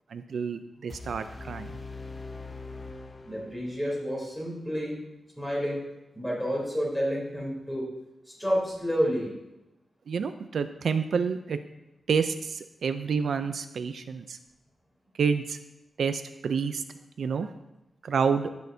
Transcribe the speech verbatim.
until they start crying. The Precious was simply smiling, but also telling him to stop slowly. You know, the temple, it tests everyone's patience. Kids test priest, you know, crowd